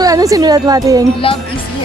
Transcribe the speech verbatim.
Ano sinulat mo, Atin? Love is